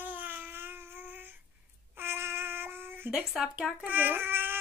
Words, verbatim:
देख आप क्या कर रहे हो।